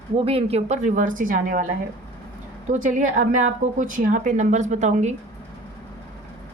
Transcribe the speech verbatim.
वो भी इनके ऊपर रिवर्स ही जाने वाला है। तो चलिए अब मैं आपको कुछ यहाँ पे नंबर्स बताऊँगी।